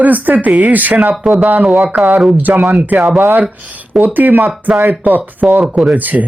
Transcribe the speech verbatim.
পরিস্থিতি সেনাপ্রধান ওয়াকার উজ্জামানকে আবার অতিমাত্রায় তৎপর করেছে।